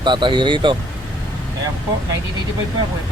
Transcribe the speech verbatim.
Tatahi rito. Ayan po, nineteen eighty-five pa po.